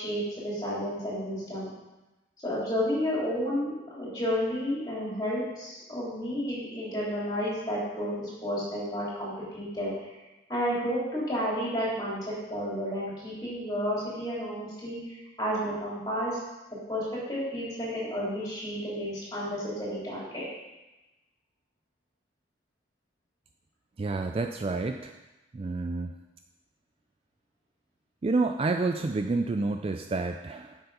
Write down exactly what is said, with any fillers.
shapes resilience and wisdom. So, observing your own uh, journey uh, helps uh, me in- internalize that growth is personal, not competitive. And I hope to carry that mindset forward and keeping curiosity and honesty as my compass. That perspective feels like an early shield against unnecessary darkening. Yeah, that's right. Mm. You know, I've also begun to notice that